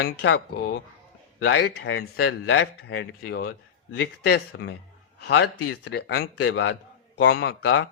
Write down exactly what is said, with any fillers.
संख्या को right hand से लेफ्ट हैंड की ओर लिखते समय हर तीसरे अंक के बाद कॉमा का